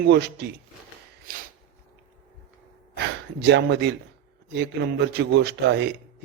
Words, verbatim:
गोष्टी ज्यामधील एक नंबरची गोष्ट आहे